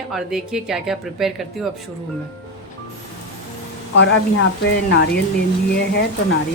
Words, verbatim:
और देखिए क्या क्या प्रिपेयर करती हूँ अब शुरू में। और अब यहाँ पे नारियल ले लिए है, तो नारियल